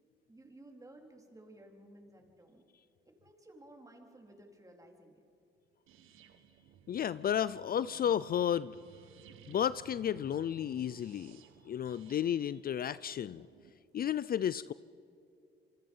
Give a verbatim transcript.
You, you learn to slow your movements and tone. It makes you more mindful without realizing it. Yeah, but I've also heard birds can get lonely easily. You know, they need interaction, even if it is